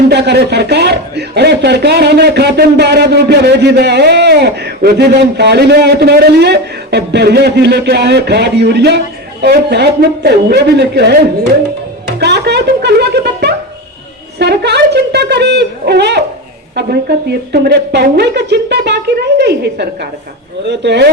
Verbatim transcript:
चिंता करे सरकार, अरे सरकार हमें खाते में बारह सौ रुपया भेजी दे, उसी से हम साड़ी ले आए तुम्हारे लिए और बढ़िया सी लेके आए खाद यूरिया और साथ में पौवा भी लेके आए। का कहे तुम कलुआ के पत्ता, सरकार चिंता करी वो अब तुमरे पौवे का चिंता बाकी रह गई है सरकार का। अरे तो